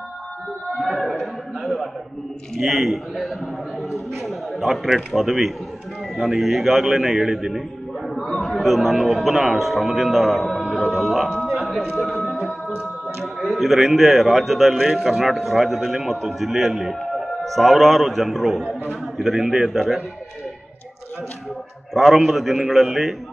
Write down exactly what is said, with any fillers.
ಈ ಡಾಕ್ಟರೇಟ್ ಪದವಿ ನಾನು ಈಗಾಗಲೇ ಹೇಳಿದ್ದೀನಿ, ಇದು ನನ್ನ ಒಬ್ಬನ ಶ್ರಮದಿಂದ ಬಂದಿರೋದಲ್ಲ. ಇದರ ಹಿಂದೆ ರಾಜ್ಯದಲ್ಲಿ, ಕರ್ನಾಟಕ ರಾಜ್ಯದಲ್ಲಿ ಮತ್ತು ಜಿಲ್ಲೆಯಲ್ಲಿ ಸಾವಿರಾರು ಜನರು ಇದರ ಹಿಂದೆ ಇದ್ದಾರೆ. ಪ್ರಾರಂಭದ ದಿನಗಳಲ್ಲಿ